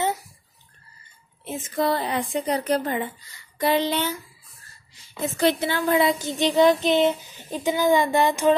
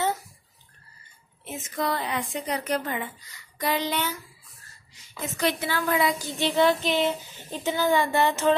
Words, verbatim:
इसको ऐसे करके बड़ा कर लें। इसको इतना बड़ा कीजिएगा कि इतना ज़्यादा थोड़ा